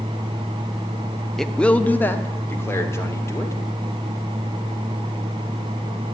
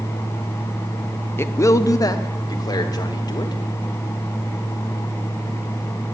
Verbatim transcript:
It will do that, declared Johnny Dooit.